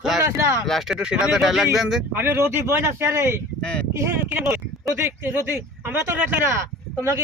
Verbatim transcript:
খুব আসলাম লাস্টে একটু সেটা তো ডায়লগ দেন দেন আমি রোদি বই না স্যারে হ্যাঁ কি কি রোদি রোদি আমরা তো রাত না তোমাকে